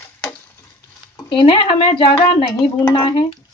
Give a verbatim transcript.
इन्हें हमें ज़्यादा नहीं भूनना है।